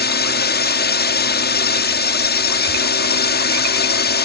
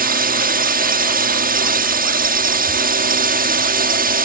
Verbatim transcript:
(no speech)